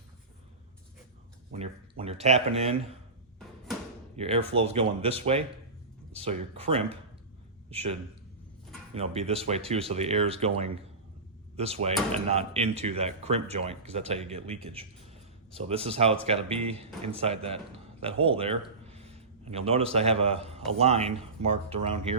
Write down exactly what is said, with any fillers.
When you're, when you're tapping in, your airflow is going this way, so your crimp should, you know, be this way too, so the air is going this way and not into that crimp joint, because that's how you get leakage. So this is how it's got to be inside that, that hole there. And you'll notice I have a, a line marked around here.